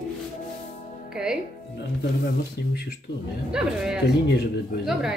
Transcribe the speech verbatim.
Okej. Okay. No ale właśnie musisz tu, nie? Dobrze, jest. Te linie, żeby były... Dobra.